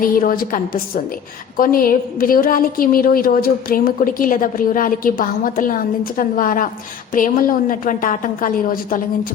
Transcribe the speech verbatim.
ఈరోజు కనిపిస్తుంది. కొన్ని ప్రియురాలికి మీరు ఈరోజు ప్రేమికుడికి లేదా ప్రియురాలికి బహుమతులను అందించడం ద్వారా ప్రేమలో ఉన్నటువంటి ఆటంకాలు ఈరోజు తొలగించు